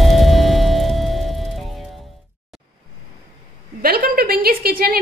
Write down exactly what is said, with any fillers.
Welcome to Bingy's Kitchen.